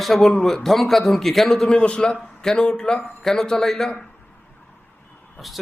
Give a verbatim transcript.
এসে বলবে ধমকা ধমকি, কেন তুমি বসলা, কেন উঠলা, কেন চালাইলা।